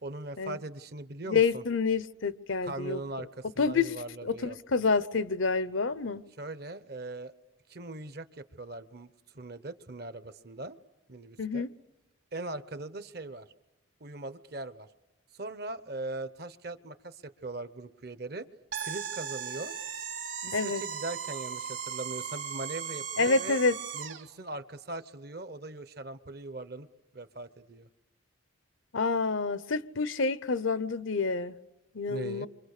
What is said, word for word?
Onun vefat Evet. edişini biliyor musun? Jason Newsted geldi, Kamyonun yok. arkasından Otobüs yuvarlanıyor. otobüs kazasıydı galiba ama. Şöyle e, kim uyuyacak yapıyorlar bu turnede, turne arabasında, Hı minibüste. hı. En arkada da şey var. Uyumalık yer var. Sonra e, taş kağıt makas yapıyorlar grup üyeleri. Cliff kazanıyor. İsveç'e Evet. giderken yanlış hatırlamıyorsam bir manevra yapıyor Evet ve evet. minibüsün arkası açılıyor. O da yo- şarampole yuvarlanıp vefat ediyor. Aa, sırf bu şeyi kazandı diye. İnanılmaz. Neyi?